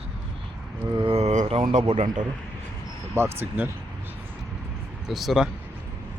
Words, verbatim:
Round about అంటారు, box signal చూస్తారా.